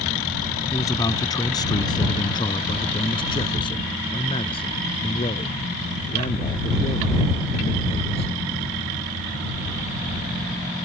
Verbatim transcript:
He was about to tread streets that had been trod by the famous Jefferson, by Madison, Monroe, Randolph before him, and the others.